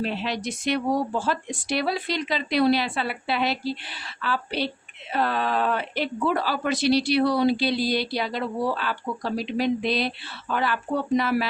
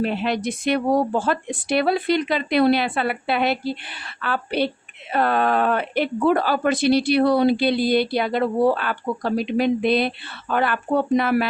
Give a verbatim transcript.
में है, जिससे वो बहुत स्टेबल फील करते हैं। उन्हें ऐसा लगता है कि आप एक एक गुड अपॉर्चुनिटी हो उनके लिए कि अगर वो आपको कमिटमेंट दें और आपको अपना